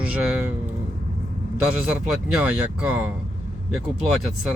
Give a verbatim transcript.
Вже навіть зарплатня, яка, яку платять